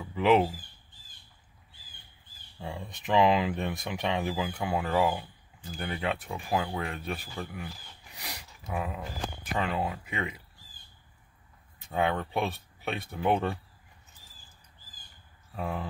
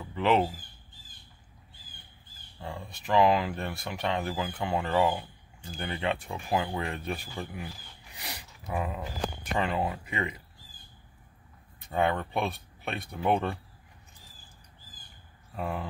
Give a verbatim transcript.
blow uh, strong, then sometimes it wouldn't come on at all. And then it got to a point where it just wouldn't uh, turn on, period. I replaced, replaced the motor. Um,